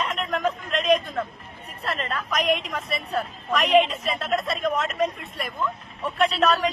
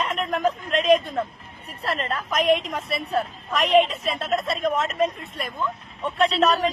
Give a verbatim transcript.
Hundred members ready అవుతున్నాం. Six hundred five eighty మా strength sir. Five eighty strength. అక్కడ సరిగ్గా వాటర్ బెనిఫిట్స్ లేవు. ఒక్కటి నార్మల్